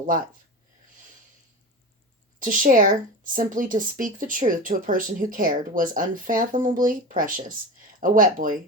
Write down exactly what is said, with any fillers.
life. To share, simply to speak the truth to a person who cared, was unfathomably precious. A wet boy